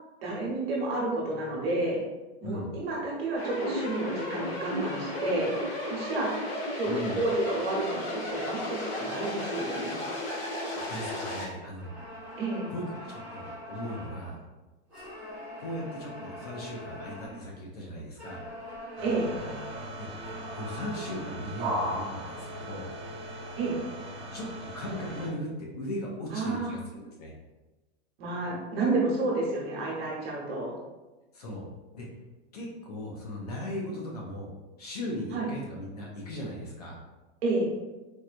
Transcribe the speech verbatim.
誰にでもあることなので、もううん。今だけはちょっと趣味の時間を我慢して、そしたら今日うん。用事が終わるのをちょっと我慢するしかないですよね。あれですかね、あの、ええ、僕ちょっと思うのが、こうやってちょっとさんしゅうかん空いたってさっき言ったじゃないですか。ええ、で、このさんしゅうかんリモートで見たんですけど、ええ。ちょっと感覚が鈍って腕が落ちてる気がああ、するんですね。まあ、なんでもそうですよね、間空いちゃうと。そう。で、結構その習い事とかも週に1はい。回とかみんな行くじゃないですか。ええ、